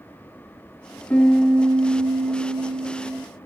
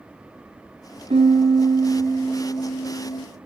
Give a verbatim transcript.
(no speech)